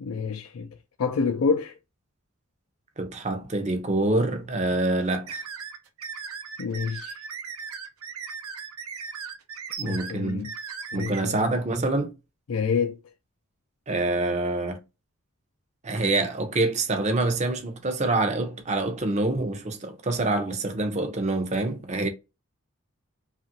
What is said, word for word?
ماشي. تحط ديكور. تتحط ديكور؟ آه لا. ماشي. ممكن ممكن أساعدك مثلا؟ يا ريت. آه هي أوكي بتستخدمها، بس هي مش مقتصرة على أوض على أوضة النوم، ومش مست- مقتصرة على الاستخدام في أوضة النوم، فاهم؟ هي